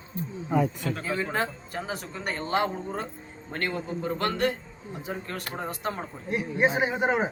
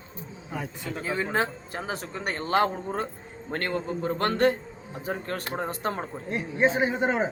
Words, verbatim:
ನೀವಿನ್ನ ಚಂದ ಸುಖದಿಂದ ಎಲ್ಲಾ ಹುಡುಗರು ಮನೆಗೆ ಒಬ್ಬೊಬ್ಬರು ಬಂದು ಅಜ್ಜನ್ ಕೇಳಿಸ್ಕೊಡೋ ವ್ಯವಸ್ಥೆ ಮಾಡ್ಕೊಡಿ.